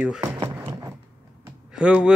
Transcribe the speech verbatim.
Who will